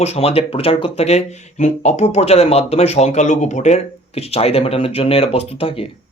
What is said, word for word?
সমাজে প্রচার করতে থাকে এবং অপপ্রচারের মাধ্যমে সংখ্যালঘু ভোটের কিছু চাহিদা মেটানোর জন্য এরা প্রস্তুত থাকে।